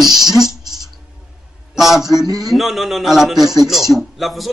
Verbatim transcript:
juste parvenir non, non, non, non, à la non, non, perfection. Non, non. La façon